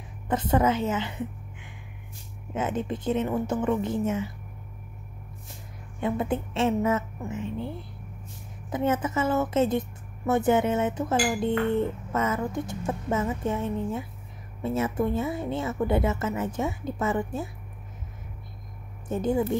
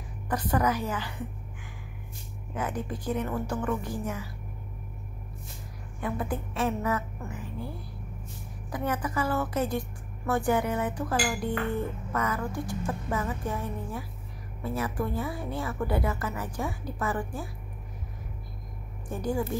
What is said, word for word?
terserah ya, gak dipikirin untung ruginya, yang penting enak. Nah ini ternyata kalau keju mozzarella itu kalau diparut tuh cepet banget ya ininya menyatunya. Ini aku dadakan aja diparutnya, jadi lebih